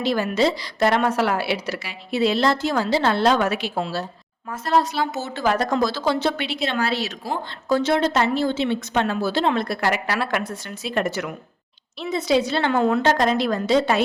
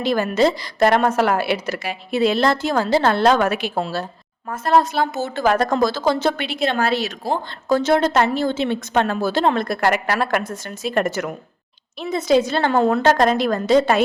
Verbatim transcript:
வந்து கரம் மசாலா எடுத்திருக்கேன். இது எல்லாத்தையும் வந்து நல்லா வதக்கிக்கோங்க. மசாலாஸ்லாம் போட்டு வதக்கும் போது கொஞ்சம் பிடிக்கிற மாதிரி இருக்கும். கொஞ்சோண்டு தண்ணி ஊற்றி மிக்ஸ் பண்ணும்போது நம்மளுக்கு கரெக்டான கன்சிஸ்டன்சி கிடச்சிரும். இந்த ஸ்டேஜில் நம்ம ஒன்றரை கரண்டி வந்து தயிர்